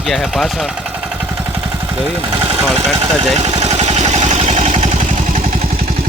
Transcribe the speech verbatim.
ગયા હે પાછળ જોયું ને ફળ કાઢતા જાય